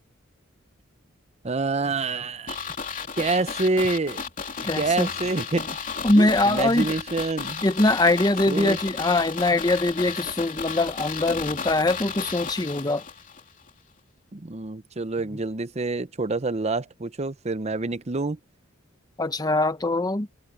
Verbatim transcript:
आ, कैसे कैसे कैसे मैं आ, आ, इमेजिनेशन। इतना आइडिया दे दिया कि हाँ, इतना आइडिया दे दिया कि सो मतलब अंदर होता है तो कुछ सोच ही होगा। चलो एक जल्दी से छोटा सा लास्ट पूछो फिर मैं भी निकलूं। अच्छा तो